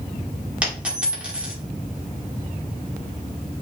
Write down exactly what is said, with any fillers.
(no speech)